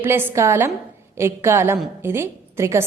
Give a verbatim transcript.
plus కాలం ఎక్కాలం ఇది త్రికస్